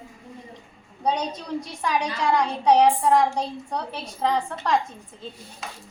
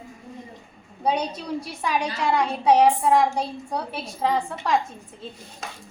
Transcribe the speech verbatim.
गळ्याची उंची साडेचार आहे. तयार करा अर्धा इंच एक्स्ट्रा असं पाच इंच घेते.